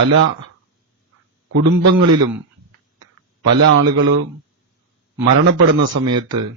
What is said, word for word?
പല കുടുംബങ്ങളിലും പല ആളുകളും മരണപ്പെടുന്ന സമയത്ത്